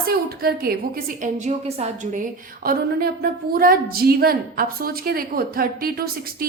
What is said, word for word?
से उठ करके वो किसी एनजीओ के साथ जुड़े और उन्होंने अपना पूरा जीवन, आप सोच के देखो, थर्टी टू सिक्सटी